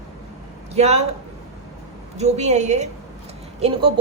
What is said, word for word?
या जो भी है ये, इनको